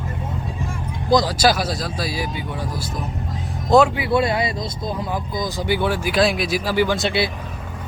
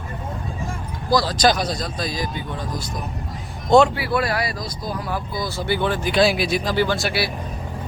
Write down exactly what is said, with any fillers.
बहुत अच्छा खासा चलता है ये भी घोड़ा दोस्तों। और भी घोड़े आए दोस्तों, हम आपको सभी घोड़े दिखाएंगे जितना भी बन सके।